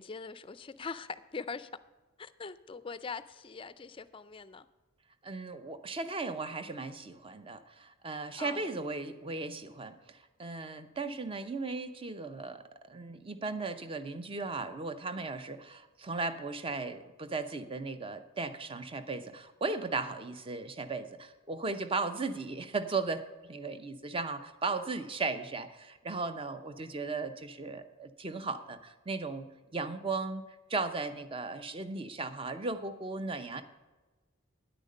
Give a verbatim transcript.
节的时候去大海边儿上度过假期呀，这些方面呢？嗯，我晒太阳我还是蛮喜欢的，呃，晒被子啊，我也我也喜欢，嗯，但是呢，因为这个，嗯，一般的这个邻居啊，如果他们要是从来不晒，不在自己的那个 deck 上晒被子，我也不大好意思晒被子，我会就把我自己坐在那个椅子上啊，把我自己晒一晒，然后呢，我就觉得就是呃挺好的，那种阳光照在那个身体上哈，热乎乎、暖洋